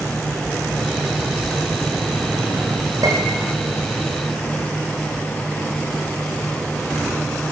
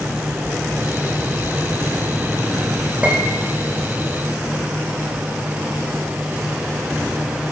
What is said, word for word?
(no speech)